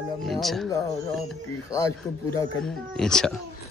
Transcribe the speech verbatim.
मैं आऊंगा और आपकी ख्वाहिश को पूरा करूं इंशाल्लाह।